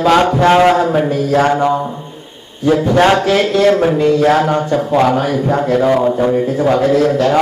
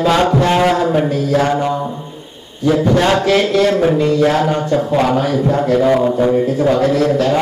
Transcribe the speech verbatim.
Mafia Maniano, Yapiake, Maniano, Chapuano, Yapiake, Joey,